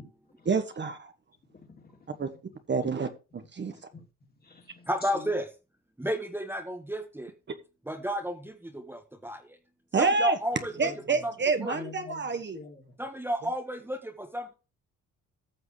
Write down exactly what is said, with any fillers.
Yes, God. I receive that in the name of Jesus. How about this? Maybe they're not going to gift it, but God going to give you the wealth to buy it. Some hey, of y'all always hey, looking for something hey, for free. Some of y'all always looking for something.